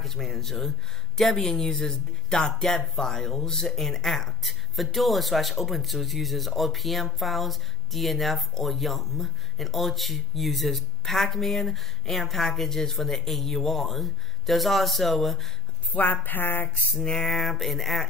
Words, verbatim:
package manager, Debian uses .deb files and apt. Fedora slash OpenSUSE uses R P M files, D N F, or Yum, and Arch uses Pacman and packages for the A U R. There's also Flatpak, Snap, and